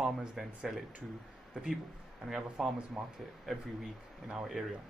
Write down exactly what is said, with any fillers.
farmers then sell it to the people. And we have a farmers market every week in our area.